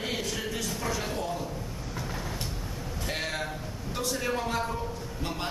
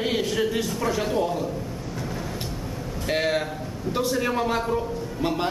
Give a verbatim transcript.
as diretrizes do projeto Orla. É, então seria uma macro, uma